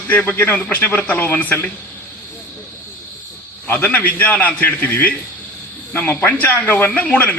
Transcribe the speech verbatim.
ಬಗ್ಗೆನೇ ಒಂದು ಪ್ರಶ್ನೆ ಬರುತ್ತಲ್ವ ಮನಸ್ಸಲ್ಲಿ. ಅದನ್ನ ವಿಜ್ಞಾನ ಅಂತ ಹೇಳ್ತಿದೀವಿ. ನಮ್ಮ ಪಂಚಾಂಗವನ್ನ ಮೂಢನಂಬಿಕೆ